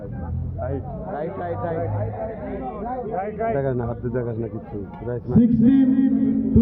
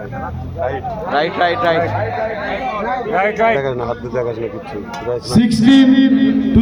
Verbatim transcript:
right right right right right দেখাস না হাত দিয়ে দেখাস না কিছু